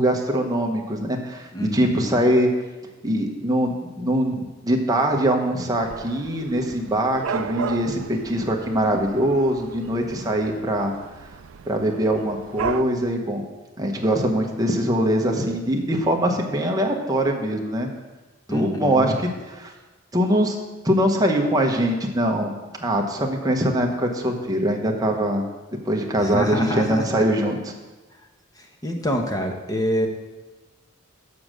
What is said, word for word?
gastronômicos, né? De tipo, sair e, no, no, de tarde almoçar aqui, nesse bar que vende esse petisco aqui maravilhoso, de noite sair para beber alguma coisa e, bom, a gente gosta muito desses rolês assim, de, de forma assim bem aleatória mesmo, né? Tu, uhum. Bom, acho que tu não, tu não saiu com a gente, não. Ah, tu só me conheceu na época de solteiro, eu ainda tava, depois de casado, a gente ainda não saiu juntos. Então, cara, é...